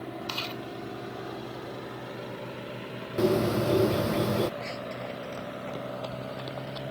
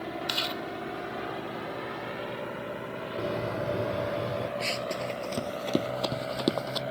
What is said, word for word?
(no speech)